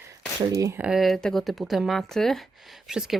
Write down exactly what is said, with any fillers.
czyli tego typu tematy. Wszystkie